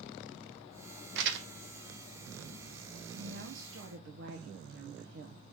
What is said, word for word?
We now started the wagon down the hill.